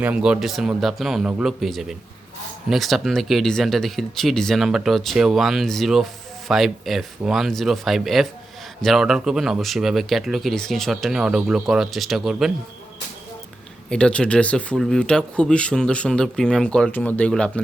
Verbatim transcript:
Premium গর্জিয়াসের মধ্যে আপনারা অন্যগুলো পেয়ে যাবেন। নেক্সট আপনাদেরকে এই ডিজাইনটা দেখিয়ে দিচ্ছি। ডিজাইন নাম্বারটা হচ্ছে one zero five F one zero five F. যারা অর্ডার করবেন অবশ্যই ভাবে ক্যাটালগের স্ক্রিনশটটা নিয়ে অর্ডারগুলো করার চেষ্টা করবেন। এটা হচ্ছে ড্রেসের ফুল ভিউটা, খুবই সুন্দর সুন্দর প্রিমিয়াম কোয়ালিটির মধ্যে এগুলো আপনার